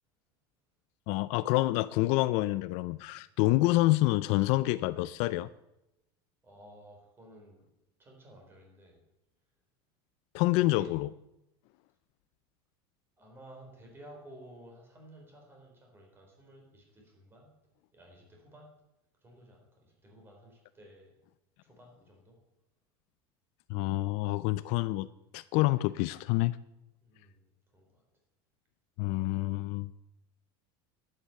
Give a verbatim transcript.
어, 아, 그럼 나 궁금한 거 있는데, 그럼 농구 선수는 전성기가 몇 살이야? 아, 그거는 천차만별인데, 평균적으로. 아마 한 데뷔하고 한 삼 년 차, 사 년 차, 그러니까 스물, 이십 대 중반? 아, 이십 대 후반? 그 정도지 않을까? 이십 대 후반, 삼십 대 초반? 이 정도? 어, 아, 그건, 그건 뭐 축구랑 또 비슷하네. 음, 그런 것 같아. 음,